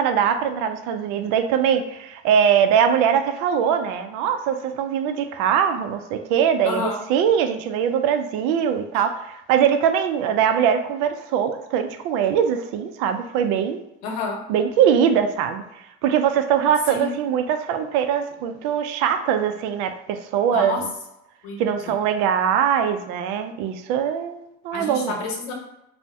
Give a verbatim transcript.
Canadá para entrar nos Estados Unidos. Daí também, é, daí a mulher até falou, né? Nossa, vocês estão vindo de carro, não sei o quê. Daí uhum. ele, sim, a gente veio do Brasil e tal. Mas ele também, daí a mulher conversou bastante com eles, assim, sabe? Foi bem, uhum. bem querida, sabe? Porque vocês estão relatando, sim. assim, muitas fronteiras muito chatas, assim, né? Pessoas Nossa, que não são legais, né? Isso não é a bom. A gente tá precisando